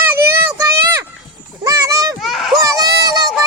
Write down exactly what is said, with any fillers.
आली लवकर या नारळ